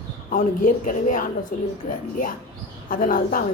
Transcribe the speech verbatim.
அவனுக்கு ஏற்கனவே ஆண்டவர் சொல்லியிருக்கிறார் இல்லையா, அதனால தான் அவன்